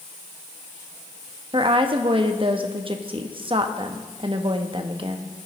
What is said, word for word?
Her eyes avoided those of the gypsy, sought them, and avoided them again.